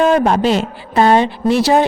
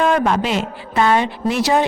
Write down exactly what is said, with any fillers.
বাবে তাৰ নিজৰ